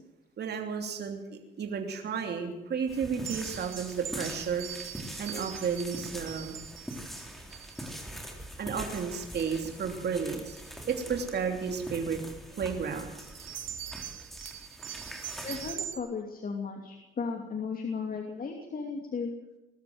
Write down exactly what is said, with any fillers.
When I wasn't e- even trying, creativity softens the pressure and opens uh, an open space for brilliance. It's prosperity's favorite playground. We've already covered so much, from emotional regulation to